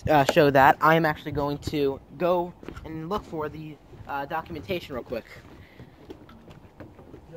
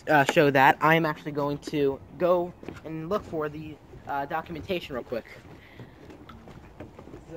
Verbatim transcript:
uh, show that, I am actually going to go and look for the uh, documentation real quick.